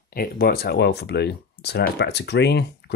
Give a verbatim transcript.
it works out well for blue. So now it's back to green.